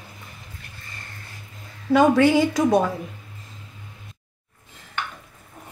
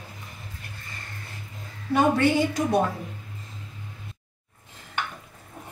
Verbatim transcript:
Now bring it to boil.